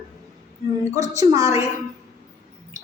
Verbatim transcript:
കുറച്ച് മാറി